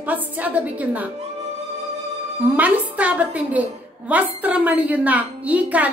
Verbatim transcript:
പശ്ചാത്തപിക്കുന്ന മനസ്താപത്തിന്റെ വസ്ത്രമണിയുന്ന ഈ കാലം